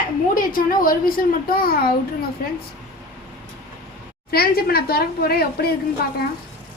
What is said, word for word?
மூடி வச்சோன்னா ஒரு விசில் மட்டும் விட்டுருங்க ஃப்ரெண்ட்ஸ். ஃப்ரெண்ட்ஸ் இப்போ நான் திறக்க போகிறேன், எப்படி இருக்குன்னு பார்க்கலாம்.